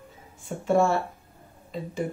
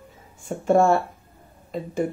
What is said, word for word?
सत्रह इंटू